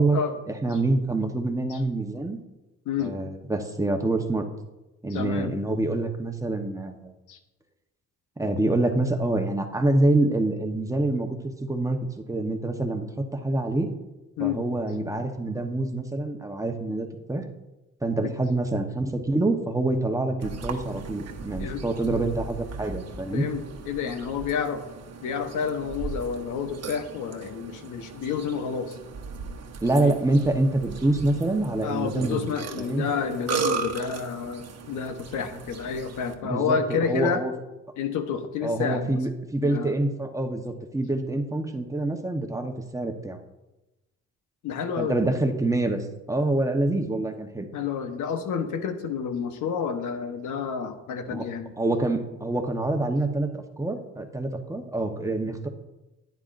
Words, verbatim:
اه احنا عاملين كان مطلوب مننا نعمل ميزان. امم آه بس يعتبر سمارت. ان تمام. ان هو بيقول لك مثلا آه بيقول لك مثلا اه يعني عامل زي ال- ال- الميزان اللي موجود في السوبر ماركتس وكده، ان انت مثلا لما تحط حاجه عليه امم فهو يبقى عارف ان ده موز مثلا او عارف ان ده تفاح. فانت بتحدد مثلا خمسة كيلو فهو يطلع لك البرايس على طول، ما مش بتقعد تضرب انت حسب حاجه، فاهمني؟ فهمت ايه ده؟ يعني هو بيعرف بيعرف فعلا ان هو موز او ان هو تفاح، ولا يعني مش مش بيوزن وخلاص؟ لا لا لا، ما انت انت بتدوس مثلا على اه الميزان ده، بتدوس ما- فاهم؟ ده ان ده موز، ده ده تفاح كده، ايوه فاهم. فهو بالظبط كده كده هو هو كده انتوا بتبقوا حاطين اه هو السعر في مثلا. في بيلت ما- ان اه بالظبط في بيلت ان فانكشن كده مثلا بتعرف السعر بتاعه. ده حلو فانت قوي. بتدخل الكميه بس. اه هو لذيذ والله، كان حلو. حلو قوي، ده اصلا فكره المشروع ولا ده حاجه تانية هو يعني؟ هو كان هو كان عرض علينا ثلاث افكار ثلاث افكار اه نختار